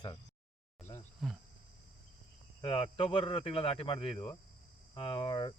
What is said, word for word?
October ತಿಂಗಳ ನಾಟಿ ಮಾಡಿದ್ವಿ ಇದು